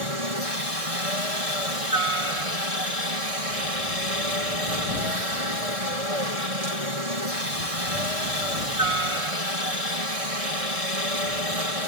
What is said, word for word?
(no speech)